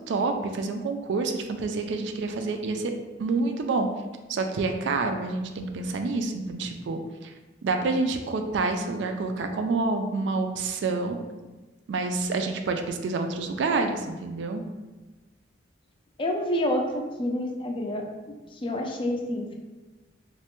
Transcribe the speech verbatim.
top, fazer um concurso de fantasia que a gente queria fazer, ia ser muito bom. Só que é caro, a gente tem que pensar nisso. Então, tipo, dá pra gente cotar esse lugar, colocar como uma opção, mas a gente pode pesquisar outros lugares, entendeu? Eu vi outro aqui no Instagram que eu achei assim